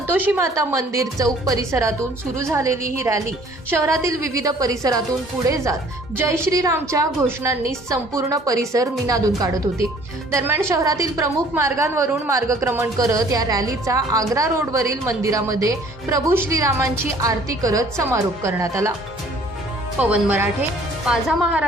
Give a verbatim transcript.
संतोषी माता मंदिर चौक परिसरातून सुरू झालेली ही रॅली शहरातील विविध परिसरातून पुढे जात जय श्रीरामच्या घोषणांनी संपूर्ण परिसर मिनादून काढत होती। दरम्यान शहरातील प्रमुख मार्गांवरून मार्गक्रमण करत या रॅलीचा आग्रा रोडवरील मंदिरामध्ये प्रभू श्रीरामांची आरती करत समारोप करण्यात आला। पवन मराठे, माझा महाराष्ट्र।